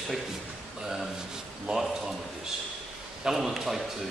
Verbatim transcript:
expected um, lifetime of this. Element take two